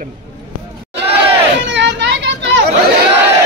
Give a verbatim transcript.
Hey!